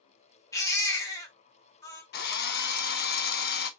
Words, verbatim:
(no speech)